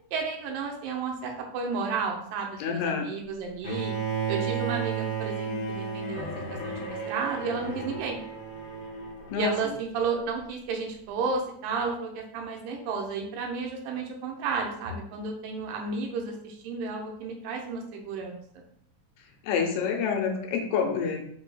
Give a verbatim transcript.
Querendo ou não, assim, é um certo apoio moral, sabe, dos meus Aham. amigos ali. Eu tive uma amiga, por exemplo, que defendeu a dissertação de mestrado e ela não quis ninguém. E ela, Nossa. assim, falou não quis que a gente fosse e tal, ela falou que ia ficar mais nervosa. E pra mim é justamente o contrário, sabe, quando eu tenho amigos assistindo é algo que me traz uma segurança. É, isso é legal, né, porque é como, é